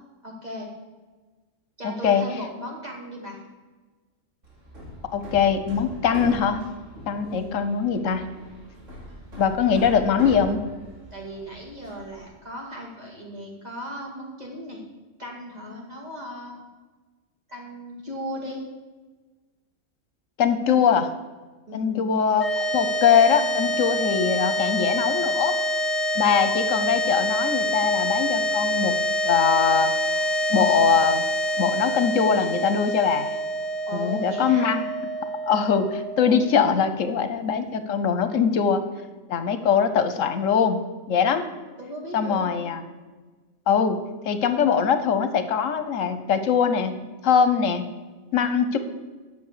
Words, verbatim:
ok. Cho Ok, tôi thêm một món canh đi bà. ok, món canh hả? Canh để coi món gì ta? Bà có nghĩ ra được món gì không? Tại vì nãy giờ là có khai vị nè, có món chính nè. Canh hả? Nấu ờ, canh chua đi. Canh chua à? Ừ. Canh chua cũng ok đó. Canh chua thì ờ, càng dễ nấu nữa. Bà chỉ cần ra chợ nói người ta là bán cho con một ờ, bộ bộ nấu canh chua là người ta đưa cho bà. Thì nó Ồ sẽ vậy có hả? măng. Ừ, tôi đi chợ là kiểu vậy đó, bán cho con đồ nấu canh chua là mấy cô nó tự soạn luôn. Vậy đó. Tôi có biết Xong luôn. rồi à, ừ thì trong cái bộ nó thường nó sẽ có là cà chua nè, thơm nè, măng,